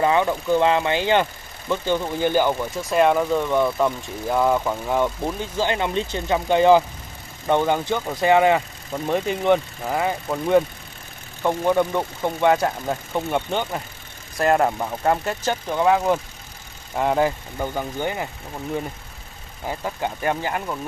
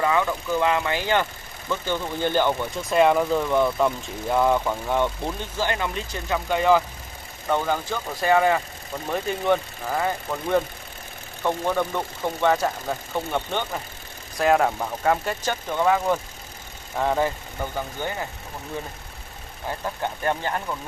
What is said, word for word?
Áo động cơ ba máy nhá. Mức tiêu thụ nhiên liệu của chiếc xe nó rơi vào tầm chỉ khoảng bốn lít rưỡi năm lít trên trăm cây thôi. Đầu đằng trước của xe đây còn mới tinh luôn. Đấy, còn nguyên. Không có đâm đụng, không va chạm này, không ngập nước này. Xe đảm bảo cam kết chất cho các bác luôn. À đây, đầu đằng dưới này nó còn nguyên này. Đấy, tất cả tem nhãn còn nguyên.